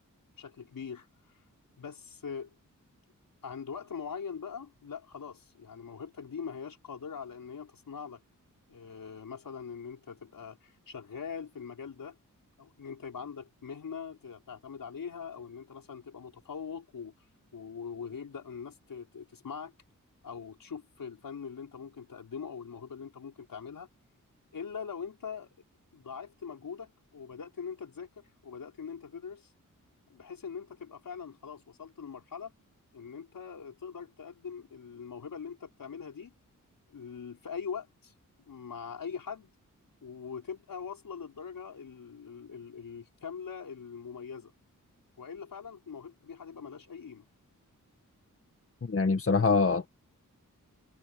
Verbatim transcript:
بشكل كبير، بس عند وقت معين بقى لا خلاص، يعني موهبتك دي ما هياش قادرة على ان هي تصنع لك آه، مثلا ان انت تبقى شغال في المجال ده، او ان انت يبقى عندك مهنة ت- تعتمد عليها، او ان انت مثلا تبقى متفوق و... و... ويبدأ الناس ت... ت- تسمعك، او تشوف الفن اللي انت ممكن تقدمه او الموهبة اللي انت ممكن تعملها، الا لو انت ضاعفت مجهودك وبدأت ان انت تذاكر وبدأت ان انت تدرس، بحيث ان انت تبقى فعلا خلاص وصلت للمرحلة ان انت تقدر تقدم الموهبة اللي انت بتعملها دي في اي وقت مع اي حد، وتبقى واصلة للدرجة ال- ال- ال- الكاملة المميزة، والا فعلا موهبتك دي هتبقى ملهاش اي قيمة. يعني بصراحة